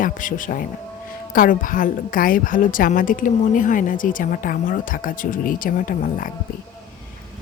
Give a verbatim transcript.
আফসোস হয় না। কারো ভালো গায়ে ভালো জামা দেখলে মনে হয় না যে এই জামাটা আমারও থাকা জরুরি, এই জামাটা আমার লাগবে।